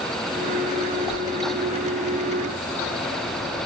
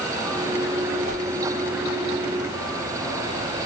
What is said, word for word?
(no speech)